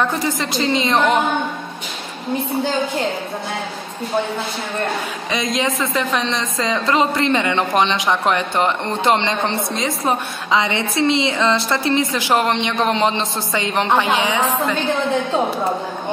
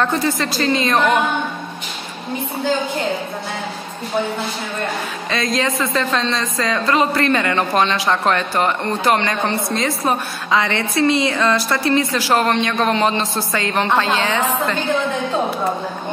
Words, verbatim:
Kako ti se čini o... Mislim da je okej, da ne, ti bolje znaš nego ja. Jeste, Stefan se vrlo primereno ponaša ako je to u tom nekom smislu, a reci mi šta ti misliš o ovom njegovom odnosu sa Ivom, pa jeste? Ja sam vidjela da je to problem.